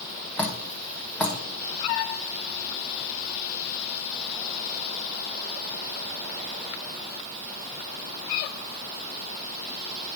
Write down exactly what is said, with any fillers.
(no speech)